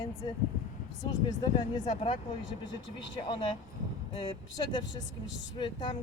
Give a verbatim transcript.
Pieniędzy w służbie zdrowia nie zabrakło i żeby rzeczywiście one przede wszystkim szły tam,